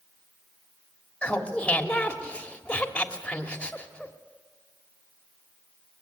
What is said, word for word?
Oh, yeah, that, that that's funny.